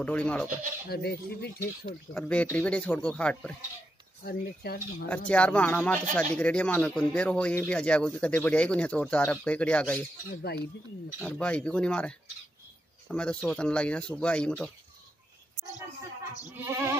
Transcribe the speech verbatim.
डोली माड़ो पर और बैटरी भी छोड़ को खाट पर और चार बहाना माँ तो शादी करेड़ी मानो कुन बेर हो ये भी आ जाएगा कि कदे बढ़िया ही कुछ चोर चार अब कहीं कड़ी आ गई और भाई भी को नहीं मारे तो मैं तो सोचने लगी ना सुबह आई मैं तो